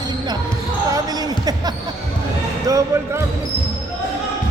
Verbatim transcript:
Na. Traveling. Double traveling.